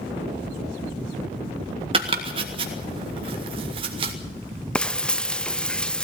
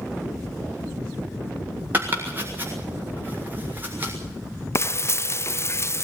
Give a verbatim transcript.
(no speech)